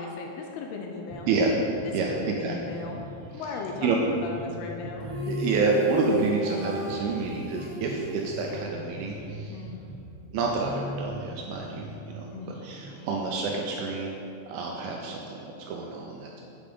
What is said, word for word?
Yeah, yeah, exactly. You know yeah, one of the beauties of having Zoom meetings is if it's that kind of meeting not that I've ever done this, mind you, you know, but on the second screen, I'll have something else going on that's